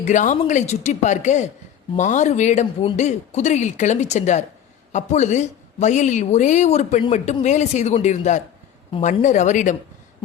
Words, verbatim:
கிராமங்களை சுற்றி பார்க்க மாறு வேடம் பூண்டு குதிரையில் கிளம்பி சென்றார். அப்பொழுது வயலில் ஒரே ஒரு பெண் மட்டும் வேலை செய்து கொண்டிருந்தார். மன்னர் அவரிடம்,